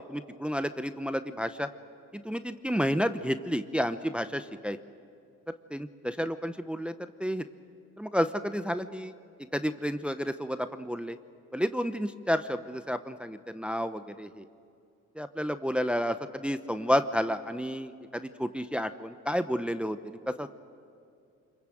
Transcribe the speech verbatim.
तुम्ही तिकडून आले तरी तुम्हाला ती भाषा, की तुम्ही तितकी मेहनत घेतली की आमची भाषा शिकायची. तर ते तशा लोकांशी बोलले तर ते हे- तर मग असं कधी झालं की एखादी फ्रेंच वगैरे सोबत आपण बोलले, भले दोन तीन चार शब्द जसे आपण सांगितले नाव वगैरे हे, ते आपल्याला बोलायला आलं. असं कधी संवाद झाला आणि एखादी छोटीशी आठवण काय बोललेले होते आणि कसं?